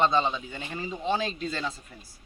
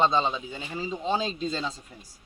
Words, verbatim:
আলাদা আলাদা ডিজাইন, এখানে কিন্তু অনেক ডিজাইন আছে ফ্রেন্ডস।